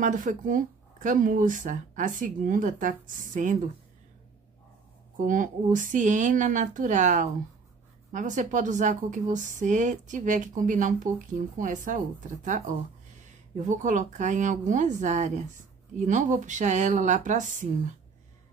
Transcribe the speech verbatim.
A foi com Camussa, a segunda tá sendo com o Siena Natural. Mas você pode usar a cor que você tiver que combinar um pouquinho com essa outra, tá? Ó, eu vou colocar em algumas áreas e não vou puxar ela lá pra cima.